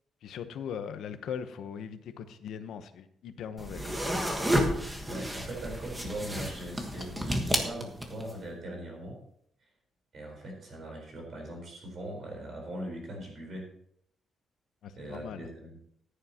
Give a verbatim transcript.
Puis surtout, euh, l'alcool, faut éviter quotidiennement, c'est hyper mauvais. Ouais, en fait, l'alcool, tu vois, moi, je je sais pas pourquoi euh, dernièrement, et en fait, ça m'arrive, tu vois, par exemple, souvent, euh, avant le week-end, je buvais Ouais, c'est et, euh, normal. les-